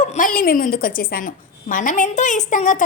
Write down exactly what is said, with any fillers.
మళ్ళీ మీ ముందుకు వచ్చేసాను. మనం ఎంతో ఇష్టంగా